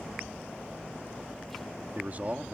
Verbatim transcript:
Be resolved.